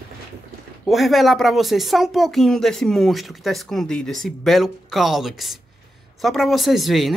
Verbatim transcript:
Vou revelar pra vocês só um pouquinho desse monstro que tá escondido, esse belo Calyx. Só pra vocês verem, né?